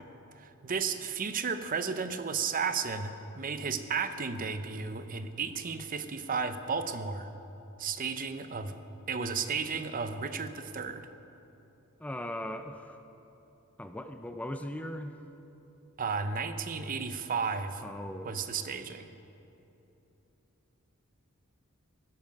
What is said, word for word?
This future presidential assassin made his acting debut in eighteen fifty-five Baltimore, staging of it was a staging of Richard the Third. Uh, uh what what was the year? Uh, nineteen eighty-five oh. was the staging.